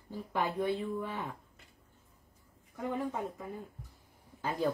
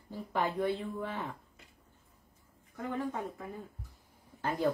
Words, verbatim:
นึ่งปลายั่วยั่วเขาเรียกว่านึ่งปลาหรือปลานึ่งอันเดียว